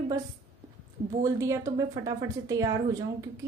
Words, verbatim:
बस बोल दिया तो मैं फटाफट से तैयार हो जाऊं, क्योंकि